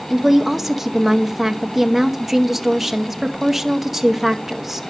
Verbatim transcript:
And will you also keep in mind the fact that the amount of dream distortion is proportional to two factors.